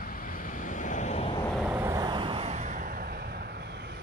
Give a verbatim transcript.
(no speech)